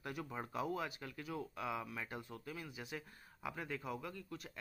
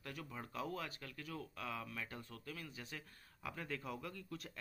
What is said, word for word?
सकता है जो भड़काऊ आजकल के जो मेटल्स होते हैं, मीन्स जैसे आपने देखा होगा कि कुछ